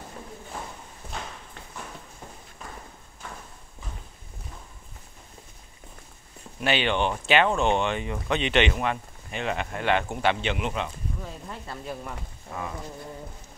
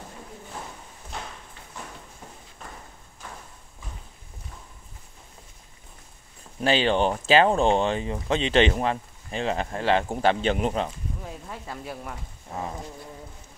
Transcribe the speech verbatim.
Nay đồ cháo đồ có duy trì không anh? Hay là hay là cũng tạm dừng luôn rồi? Hôm nay thấy tạm dừng mà. À.